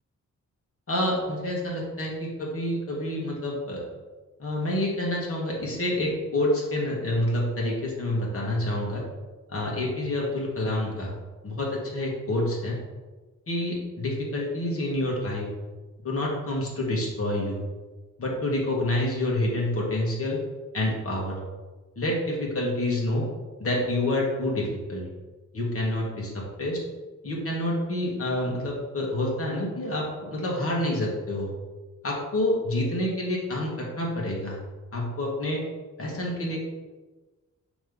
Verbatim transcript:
अ, मुझे ऐसा लगता है कि कभी-कभी मतलब अ, मैं ये कहना चाहूँगा इसे एक कोट्स के न अ, मतलब तरीके से मैं बताना चाहूँगा। अ, एपीजे अब्दुल कलाम का बहुत अच्छा एक कोट्स है कि difficulties in your life do not comes to destroy you, but to recognise your hidden potential and power. Late difficulties know that you are too difficult. You cannot be suppressed. You cannot be अ, मतलब अ, होता है ना कि आप मतलब हार नहीं सकते हो। आपको जीतने के लिए काम करना पड़ेगा। आपको अपने पैशन के लिए